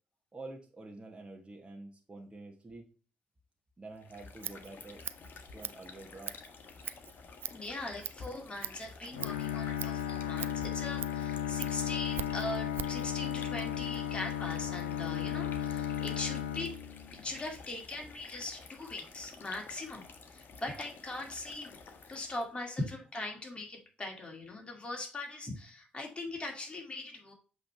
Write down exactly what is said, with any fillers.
all its original energy and spontaneously. Then I have to go back uh, to an earlier draft. Yeah, like four months. I've been working on it for four months. It's a sixteen, uh, sixteen to twenty canvas, and uh, you know, it should be, it should have taken me just two weeks maximum. But I can't see to stop myself from trying to make it better. You know, the worst part is, I think it actually made it work.